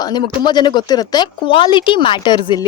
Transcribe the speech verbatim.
ನಿಮಗೆ ತುಂಬ ಜನ ಗೊತ್ತಿರುತ್ತೆ, ಕ್ವಾಲಿಟಿ ಮ್ಯಾಟರ್ಸ್ ಇಲ್ಲಿ.